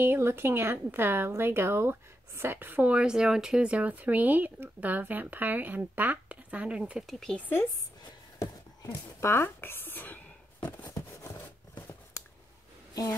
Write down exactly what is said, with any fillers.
Looking at the Lego set four zero two zero three, the Vampire and Bat, it's one hundred fifty pieces. Here's the box.